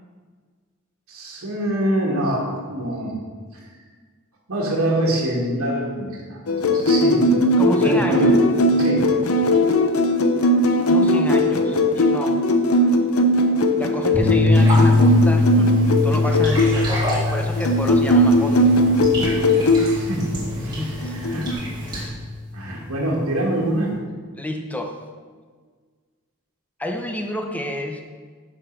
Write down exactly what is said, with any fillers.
Mm, no, no. Vamos a darle cien, dale como que no. Entonces, sí. Como cien años. Sí. No, cien años. No. La cosa es que se viven aquí en la costa, solo pasan en la costa. Por eso es que el pueblo se llama Macondo. Bueno, tírame una. Listo. Hay un libro que es